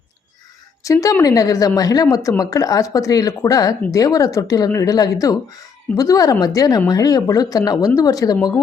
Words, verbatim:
ಚಿಂತಾಮಣಿ ನಗರದ ಮಹಿಳಾ ಮತ್ತು ಮಕ್ಕಳ ಆಸ್ಪತ್ರೆಯಲ್ಲೂ ಕೂಡ ದೇವರ ತೊಟ್ಟಿಲನ್ನು ಇಡಲಾಗಿದ್ದು, ಬುಧವಾರ ಮಧ್ಯಾಹ್ನ ಮಹಿಳೆಯೊಬ್ಬಳು ತನ್ನ ಒಂದು ವರ್ಷದ ಮಗು